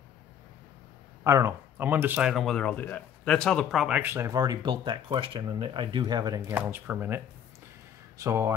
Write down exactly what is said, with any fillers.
I don't know. I'm undecided on whether I'll do that. That's how the problem, actually I've already built that question, and I do have it in gallons per minute. So